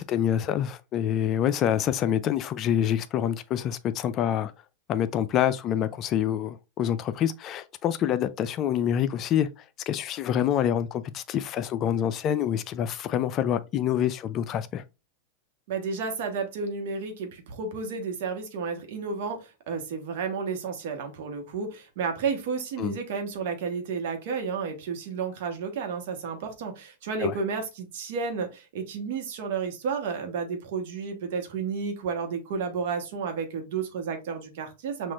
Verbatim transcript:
Tu mis à ça? Et ouais, ça ça ça m'étonne, il faut que j'e j'explore un petit peu ça, ça peut être sympa à à mettre en place ou même à conseiller aux aux entreprises. Tu penses que l'adaptation au numérique aussi, est-ce qu'elle suffit vraiment à les rendre compétitifs face aux grandes anciennes ou est-ce qu'il va vraiment falloir innover sur d'autres aspects? Bah, déjà s'adapter au numérique et puis proposer des services qui vont être innovants, heu, c'est vraiment l'essentiel, hein, pour le coup. Mais après, il faut aussi Mmh, miser quand même sur la qualité et l'accueil, hein, et puis aussi l'ancrage local, hein, ça c'est important. Tu vois, c'est les vrai. commerces qui tiennent et qui misent sur leur histoire, heu, bah, des produits peut-être uniques ou alors des collaborations avec, heu, d'autres acteurs du quartier, ça marche